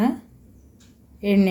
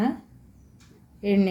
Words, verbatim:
ಎಣ್ಣೆ